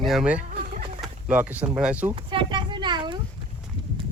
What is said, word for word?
ને અમે લોકેશન બનાવીશું.